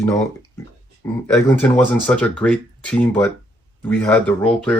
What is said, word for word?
You know, Eglinton wasn't such a great team, but we had the role players.